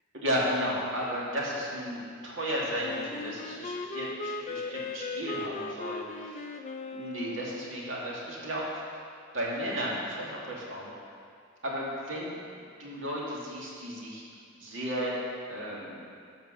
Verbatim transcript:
Ja, genau. Aber dass es 'n teuer sein müsse, dass es 'n speziell bestimmtes Spiel haben soll, ne, das ist mir egal. Also, ich glaube, bei Männern, vielleicht auch bei Frauen, aber wenn du Leute siehst, die sich sehr, ähm